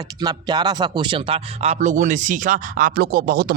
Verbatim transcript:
कितना प्यारा सा क्वेश्चन था, आप लोगों ने सीखा, आप लोग को बहुत